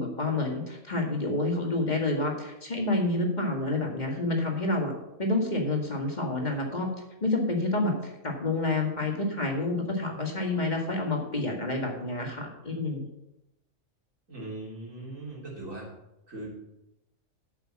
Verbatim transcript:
แบบว่าเหมือนถ่ายวิดีโอให้เขาดูได้เลยว่าใช่ใบนี้หรือเปล่าหรืออะไรแบบเนี้ยคือมันทำให้เราอะไม่ต้องเสียเงินซ้ำซ้อนอะแล้วก็ไม่จำเป็นที่จะต้องแบบกลับโรงแรมไปเพื่อถ่ายรูปแล้วก็ถามว่าใช่ไหมแล้วค่อยเอามาเปลี่ยนอะไรแบบเนี้ยค่ะอืมอืมก็ถือว่าคือ